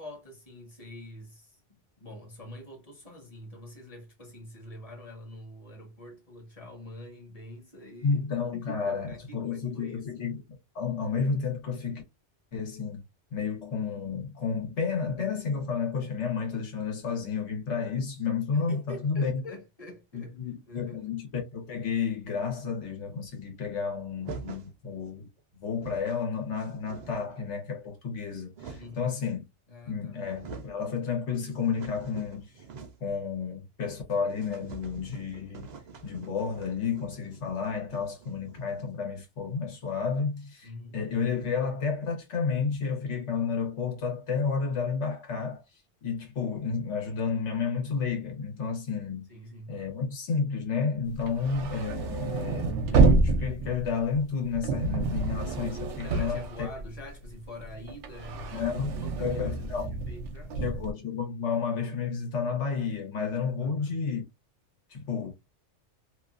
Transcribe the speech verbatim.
volta, assim, vocês... Bom, a sua mãe voltou sozinha, então vocês, lev- tipo assim, vocês levaram ela no aeroporto, falou tchau, mãe, benção, e Então, daqui pra cara, cá, que, tipo, como eu é que foi fiquei, eu isso? fiquei ao, ao mesmo tempo que eu fiquei, assim, meio com, com pena, pena assim que eu falo, né? Poxa, minha mãe tá deixando ela sozinha, eu vim pra isso, minha mãe falou, não, tá tudo bem. E eu, a gente, pe- eu peguei, graças a Deus, né? Eu consegui pegar um, um, um voo para ela na, na na TAP, né? Que é portuguesa. Então, Uhum. assim, Ah, hum, tá. é, para ela foi tranquilo se comunicar com, com o pessoal ali, né? Do, de, de bordo ali, conseguir falar e tal, se comunicar. Então, para mim ficou mais suave. Uhum. É, eu levei ela até praticamente, eu fiquei com ela no aeroporto até a hora dela embarcar. E, tipo, em- ajudando, minha mãe é muito leiga. Então, assim. Sim, sim. É muito simples, né? Então, é, eu tive que ajudar ela em tudo nessa, em relação a isso. Eu fiquei com Ela ela tinha até. voado já, tipo assim, fora a ida, Né? outra viagem você já tinha Não, feito já? chegou, chegou uma uma vez para me visitar na Bahia, mas era um voo Ah, de, tipo,